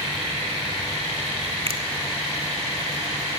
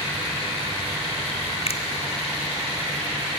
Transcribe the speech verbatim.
(no speech)